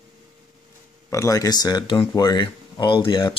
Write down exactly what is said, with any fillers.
But like I said, don't worry, all the apps